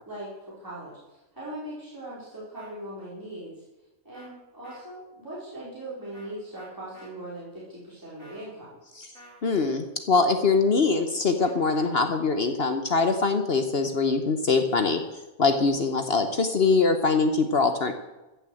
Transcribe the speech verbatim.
like for college? How do I make sure I'm still covering all my needs? And also, what should I do if my needs start costing more than fifty percent of my income? Hmm. Well, if your needs take up more than half of your income, try to find places where you can save money, like using less electricity or finding cheaper alternatives